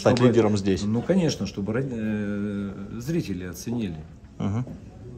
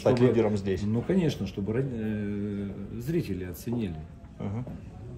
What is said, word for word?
Стать чтобы, лидером здесь? Ну, конечно, чтобы э, зрители оценили. Угу.